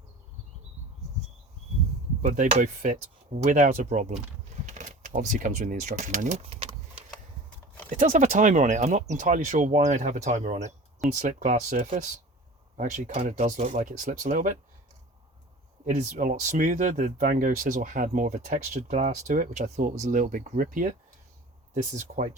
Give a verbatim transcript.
but they both fit without a problem. Obviously comes with the instruction manual. It does have a timer on it. I'm not entirely sure why I'd have a timer on it. On slip glass surface, actually kind of does look like it slips a little bit. It is a lot smoother. The Van Gogh Sizzle had more of a textured glass to it, which I thought was a little bit grippier. This is quite